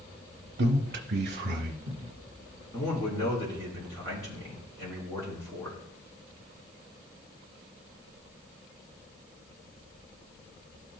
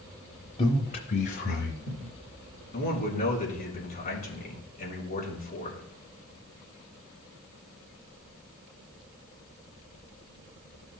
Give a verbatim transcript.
Don't be frightened. No one would know that he had been kind to me and reward him for it.